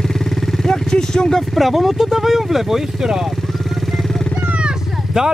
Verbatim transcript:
Jak cię ściąga w prawo, no to dawaj ją w lewo, jeszcze raz.